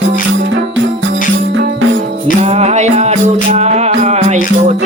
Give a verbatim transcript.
নাই আরো নাই